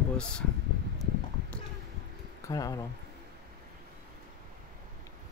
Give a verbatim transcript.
Bus. Keine Ahnung.